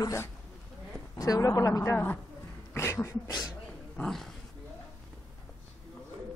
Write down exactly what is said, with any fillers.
Se dobla por la mitad.